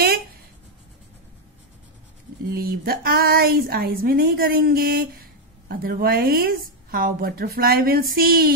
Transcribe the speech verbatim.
Leave the eyes, eyes में नहीं करेंगे, otherwise how butterfly will see.